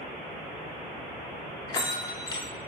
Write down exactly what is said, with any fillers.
(no speech)